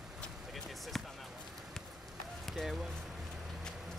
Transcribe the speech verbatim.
I get the assist on that one. Okay, one.